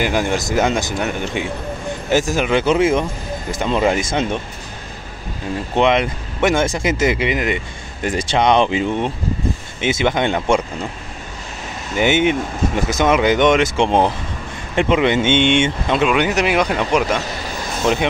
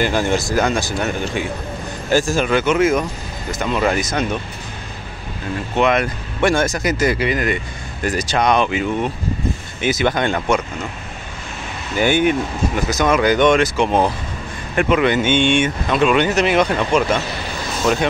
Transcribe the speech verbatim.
En la Universidad Nacional del Río. Este es el recorrido que estamos realizando, en el cual, bueno, esa gente que viene de, desde Chao, Virú, ellos sí bajan en la puerta, ¿no? De ahí los que son alrededores como El Porvenir, aunque El Porvenir también baja en la puerta, por ejemplo.